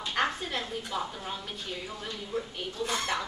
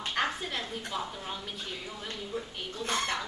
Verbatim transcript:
accidentally bought the wrong material and we were able to bounce